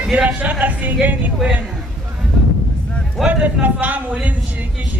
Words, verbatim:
Bila shaka singeni kwenu. Wote tunafahamu ulinzi shirikishi